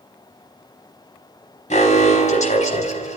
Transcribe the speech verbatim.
Detected.